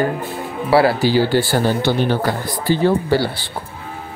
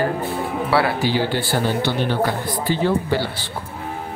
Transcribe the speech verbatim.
Baratillo de San Antonino Castillo Velasco.